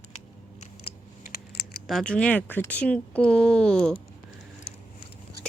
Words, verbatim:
나중에 그 친구